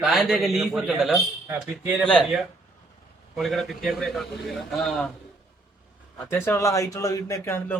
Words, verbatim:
Plant ഒക്കെ leaf ഒക്കെ ഉണ്ടല്ലോ. അത്യാവശ്യമുള്ള ഹൈറ്റ് ഉള്ള വീടിനൊക്കെ ആണല്ലോ